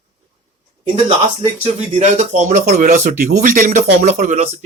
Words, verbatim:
In the last lecture, we derived the formula for velocity. Who will tell me the formula for velocity?